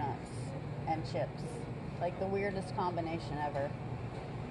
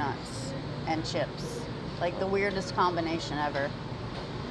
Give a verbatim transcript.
nuts and chips. Like the weirdest combination ever.